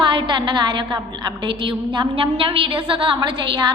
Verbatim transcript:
ആയിട്ട് എൻ്റെ കാര്യമൊക്കെ അപ്ഡേറ്റ് ചെയ്യും. ഞം ഞം ഞം വീഡിയോസൊക്കെ നമ്മൾ ചെയ്യാറ്